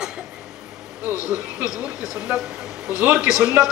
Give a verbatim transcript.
हुजूर की सुन्नत हुजूर की सुन्नत